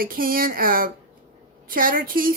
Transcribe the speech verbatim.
a can of cheddar cheese